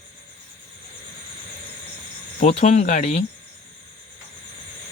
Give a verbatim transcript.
প্রথম গাড়ি